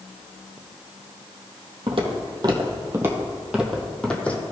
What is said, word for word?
(no speech)